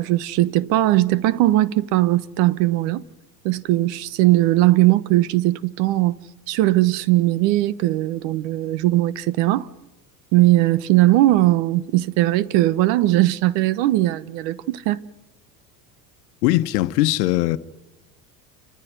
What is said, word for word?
Je n'étais pas, j'étais pas convaincue par cet argument-là, parce que je- c'est le- l'argument que je disais tout le temps sur les réseaux sociaux numériques, euh, dans le journaux, et cetera. Mais euh, finalement, euh, il s'est avéré que voilà, j'a- j'avais raison, il y a, il y a le contraire. Oui, puis en plus, euh,